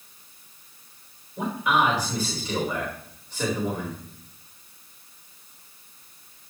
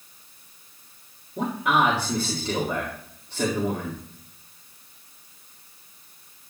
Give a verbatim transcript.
"What odds, Missus Dilber?" said the woman.